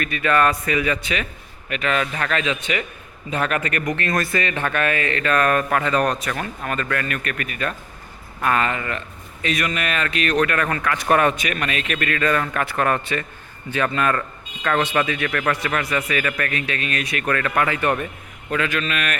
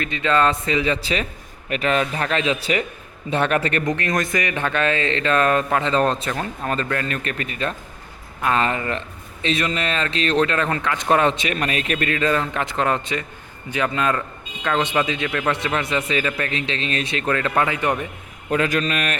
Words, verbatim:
পিটিটা sell যাচ্ছে, এটা ঢাকায় যাচ্ছে, ঢাকা থেকে বুকিং হয়েছে, ঢাকায় এটা পাঠিয়ে দেওয়া হচ্ছে এখন আমাদের ব্র্যান্ড নিউ কেপিটিটা। আর এই জন্যে আর কি ওইটার এখন কাজ করা হচ্ছে, মানে এই কেপিটিটার এখন কাজ করা হচ্ছে যে আপনার কাগজপাতির যে পেপারস টেপারস আছে এটা প্যাকিং ট্যাকিং এই সেই করে এটা পাঠাইতে হবে। ওটার জন্য